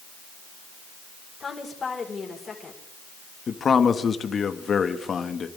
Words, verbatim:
Tommy spotted me in a second. It promises to be a very fine day.